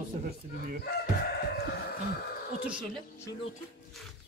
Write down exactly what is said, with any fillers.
Bu sefer siliniyor. Tamam. Otur şöyle. Şöyle otur.